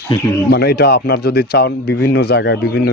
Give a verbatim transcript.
মানে এটা আপনার যদি চান বিভিন্ন জায়গায় বিভিন্ন